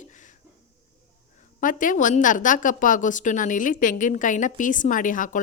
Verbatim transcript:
ಮತ್ತು ಒಂದು ಅರ್ಧ ಕಪ್ ಆಗೋಷ್ಟು ನಾನಿಲ್ಲಿ ತೆಂಗಿನಕಾಯಿನ ಪೀಸ್ ಮಾಡಿ ಹಾಕೊಳ್ಳಿ